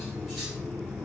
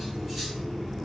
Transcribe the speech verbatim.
(no speech)